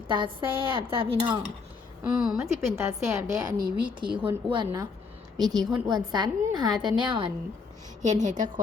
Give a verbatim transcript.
ตาแซ่บจ้าพี่น้องอืมมันจะเป็นตาแซ่บเด้อันนี้วิถีคนอ้วนเนาะวิถีคนอ้วนสันหาจะแนวอันเห็นเห็นจะ